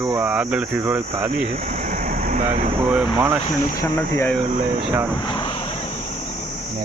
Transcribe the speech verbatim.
તો આગળથી થોડીક ભાગી છે, બાકી કોઈ માણસને નુકસાન નથી આવ્યું એટલે સારું.